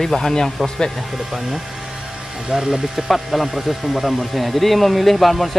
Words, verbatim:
bahan yang prospek ya ke depannya agar lebih cepat dalam proses pembuatan bonsainya. Jadi memilih bahan bonsai